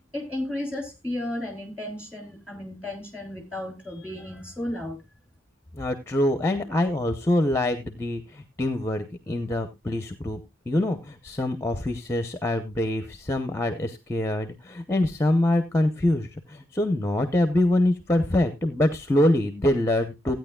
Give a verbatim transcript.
It increases fear and intention, I mean tension without uh, being so loud. Uh, true, and I also liked the teamwork in the police group. You know, some officers are brave, some are scared, and some are confused. So, not everyone is perfect, but slowly they learn to